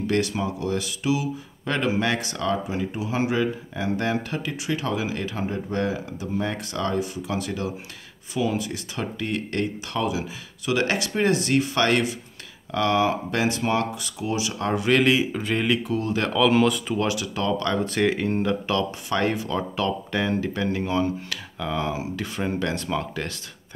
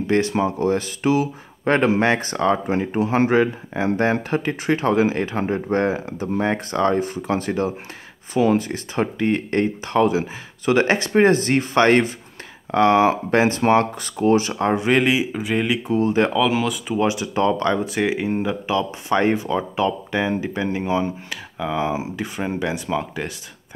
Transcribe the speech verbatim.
Basemark O S two, where the max are twenty-two hundred, and then thirty-three thousand eight hundred, where the max are, if we consider phones, is thirty-eight thousand. So the Xperia Z five uh, benchmark scores are really really cool. They're almost towards the top, I would say in the top five or top ten, depending on um, different benchmark tests.